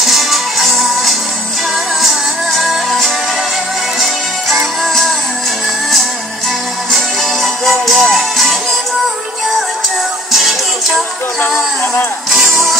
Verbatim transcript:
Hãy subscribe cho kênh Ghiền Mì Gõ để không bỏ lỡ những video hấp dẫn.